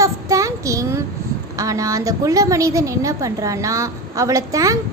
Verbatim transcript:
Of thanking. ஆனால் அந்த குள்ள மனிதன் என்ன பண்ணுறான்னா அவளை தேங்க்